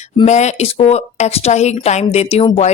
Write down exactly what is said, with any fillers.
मैं इसको एक्स्ट्रा ही टाइम देती हूँ बॉयल